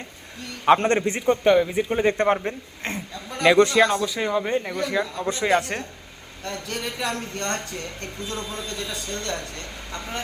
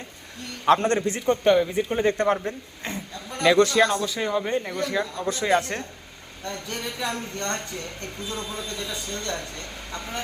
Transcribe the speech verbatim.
আপনাদের ভিজিট করতে হবে, ভিজিট করলে দেখতে পারবেন। নেগোশিয়ান অবশ্যই হবে, নেগোশিয়ান অবশ্যই আছে। যে রেটে আমি দেওয়া হচ্ছে এই পুজোর উপলক্ষে যেটা সেল দেওয়া আছে আপনারা